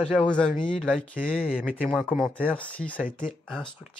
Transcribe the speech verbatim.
Partagez à vos amis, likez et mettez-moi un commentaire si ça a été instructif.